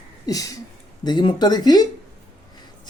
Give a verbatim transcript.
ইস, দেখি মুখটা দেখি।